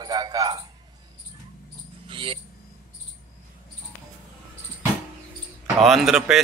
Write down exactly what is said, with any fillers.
గాక. ఆంధ్రప్రదేశ్